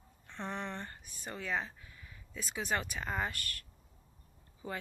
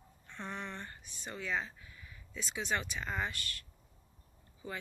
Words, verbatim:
Uh, so yeah, this goes out to Ash, who I